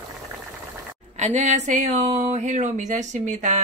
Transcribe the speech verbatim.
안녕하세요. 헬로 미자씨입니다.